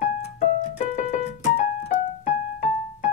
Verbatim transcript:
(no speech)